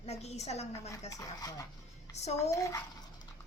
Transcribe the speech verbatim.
nag-iisa lang naman kasi ako. So,